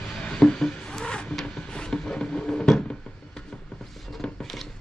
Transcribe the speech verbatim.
(no speech)